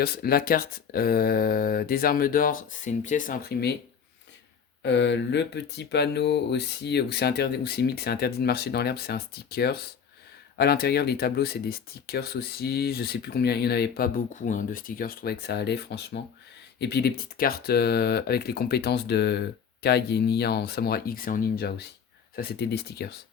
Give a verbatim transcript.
La carte euh, des armes d'or, c'est une pièce imprimée. Euh, le petit panneau aussi, où c'est interdit, où c'est mis que c'est interdit de marcher dans l'herbe, c'est un stickers. À l'intérieur, les tableaux, c'est des stickers aussi. Je sais plus combien, il n'y en avait pas beaucoup hein, de stickers, je trouvais que ça allait franchement. Et puis les petites cartes euh, avec les compétences de Kai et Nia en Samurai X et en Ninja aussi. Ça, c'était des stickers.